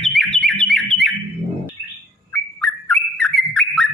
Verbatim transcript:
(no speech)